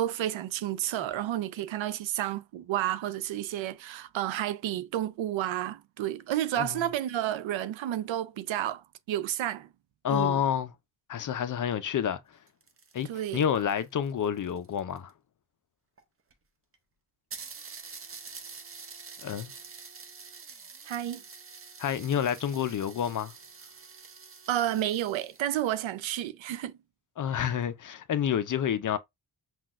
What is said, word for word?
都非常清澈，然后你可以看到一些珊瑚啊，或者是一些呃海底动物啊，对，而且主要是那哦边的人他们都比较友善，嗯，哦，还是还是很有趣的。诶，你对。有来中国旅游过吗？嗯，嗨，嗨，你有来中国旅游过吗？呃，没有诶，但是我想去。呃，哎，你有机会一定要